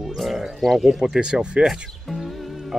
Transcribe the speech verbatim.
é, com algum potencial fértil,